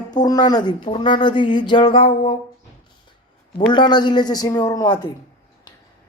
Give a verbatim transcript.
पूर्णा नदी पूर्णा नदी ही जळगाव व बुलढाणा जिल्ह्याच्या सीमेवरून वाहते.